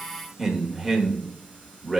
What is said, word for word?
hen hen